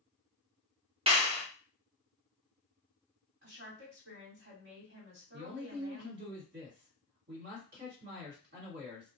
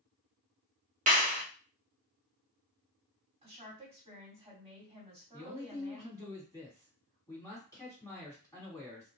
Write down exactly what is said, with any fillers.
A sharp experience had made him as The only thoroughly a thing we man can of do is this: we must catch Myers unawares,